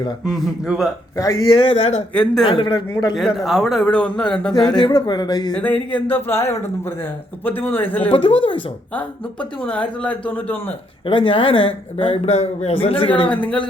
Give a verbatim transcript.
അവിടെ ഇവിടെ ഒന്നോ രണ്ടോ എനിക്ക് എന്തോ പ്രായമുണ്ടെന്നും പറഞ്ഞ മുപ്പത്തിമൂന്ന് വയസ്സല്ലേ മുപ്പത്തിമൂന്ന് വയസ്സോ ആ മുപ്പത്തിമൂന്ന് ആയിരത്തി തൊള്ളായിരത്തി തൊണ്ണൂറ്റി ഒന്ന് എടാ ഞാന് ഇവിടെ നിങ്ങൾ